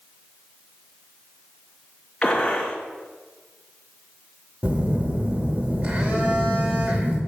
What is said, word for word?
(no speech)